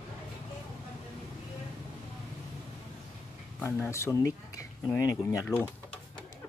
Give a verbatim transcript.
Panasonic, ano yan, kunyar lo.